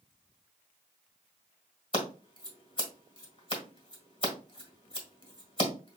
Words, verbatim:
(no speech)